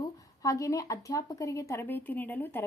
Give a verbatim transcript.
ಹಾಗೆಯೇ ಅಧ್ಯಾಪಕರಿಗೆ ತರಬೇತಿ ನೀಡಲು